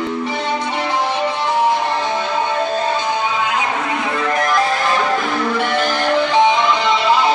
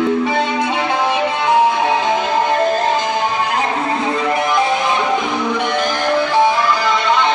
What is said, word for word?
(no speech)